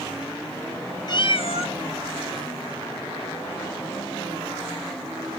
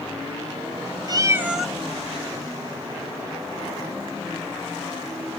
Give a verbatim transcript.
(no speech)